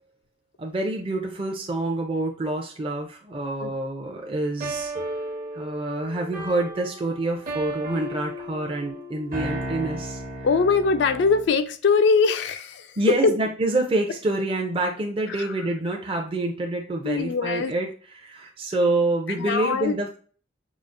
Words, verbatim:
A very beautiful song about lost love uh, is. Uh, have you heard the story of uh, Rohan Rathor and In the Emptiness? Oh my god, that is a fake story. Yes, that is a fake story, and back in the day, we did not have the internet to verify Yes, it. So we and now believed in I the